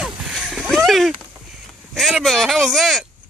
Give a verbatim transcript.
Annabelle, how was that?